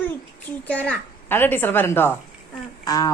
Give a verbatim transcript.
അവിടെ ടീച്ചർ പേരുണ്ടോ? ആ